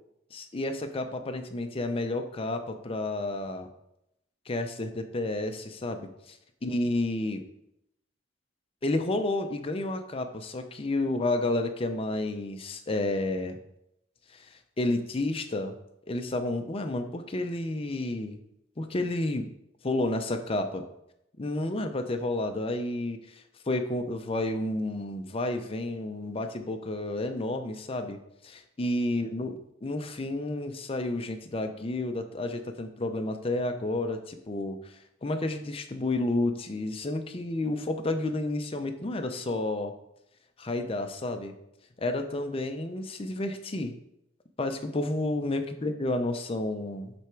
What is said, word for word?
E essa capa aparentemente é a melhor capa para caster D P S, sabe? E ele rolou e ganhou a capa, só que o- a galera que é mais é, elitista, eles estavam, ué, mano, por que ele. Por que ele rolou nessa capa? Não era pra ter rolado. Aí foi com, vai um vai e vem, um bate-boca enorme, sabe? E no, no fim saiu gente da guilda, a gente tá tendo problema até agora, tipo, como é que a gente distribui loot? Sendo que o foco da guilda inicialmente não era só raidar, sabe? Era também se divertir. Parece que o povo meio que perdeu a noção